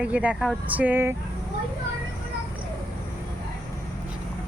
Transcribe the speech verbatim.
গিয়ে দেখা হচ্ছে।